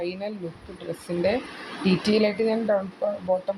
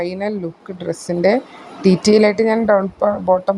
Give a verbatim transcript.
final look ഡ്രസ്സിൻ്റെ detail ആയിട്ട് ഞാൻ ഡൗൺ ബോട്ടം